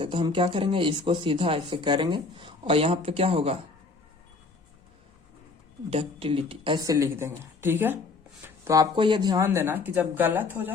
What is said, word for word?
तो हम क्या करेंगे, इसको सीधा ऐसे करेंगे और यहाँ पे क्या होगा, डक्टिलिटी ऐसे लिख देंगे। ठीक है, तो आपको ये ध्यान देना कि जब गलत हो जाए